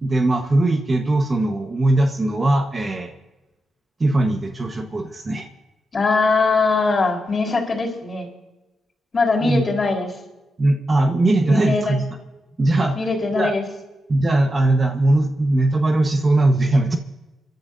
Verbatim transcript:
で、まあ、古いけど、その思い出すのは、えー、ティファニーで朝食をですね。あー、名作ですね。まだ見れてないです。んあ、見れてないですか？じゃあ、見れてないです。じゃあ、あれだ、もの、ネタバレをしそうなのでやめと。